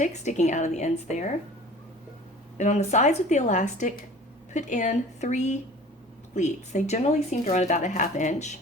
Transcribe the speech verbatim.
sticking out of the ends there. Then on the sides with the elastic, put in three pleats. They generally seem to run about a half inch.